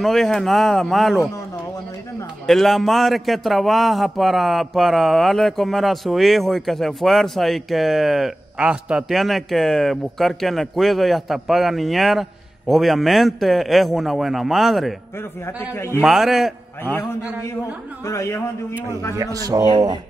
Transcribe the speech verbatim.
No dije nada malo. No, no, no, no dije nada malo. La madre que trabaja para, para darle de comer a su hijo y que se esfuerza y que hasta tiene que buscar quien le cuide y hasta paga niñera, obviamente es una buena madre. Pero fíjate que ahí, madre, ahí ah, es donde un hijo, pero ahí es donde un hijo casi no se entiende.